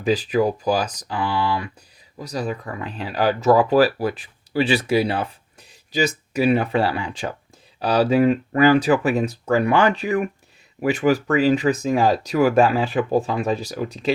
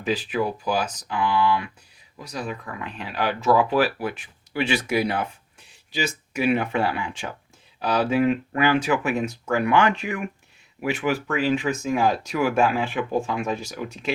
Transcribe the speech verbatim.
Visceral plus, um, what was the other card in my hand? Uh, Droplet, which was just good enough. Just good enough for that matchup. Uh, then round two, I'll play against Greninja, which was pretty interesting. Uh, two of that matchup, both times I just O T K